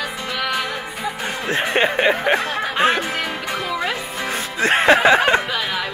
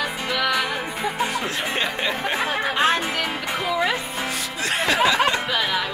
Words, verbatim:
and in the chorus. But I